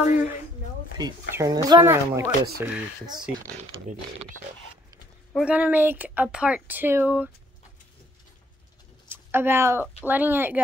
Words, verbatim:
Um, Pete, turn this gonna, around like this so you can see the video yourself. We're gonna make a part two about letting it go.